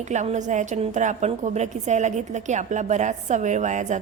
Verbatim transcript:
लावून जायच्या नंतर आपण खोबरं किसायला घेतलं की आपला बराचसा वेळ वाया जातो.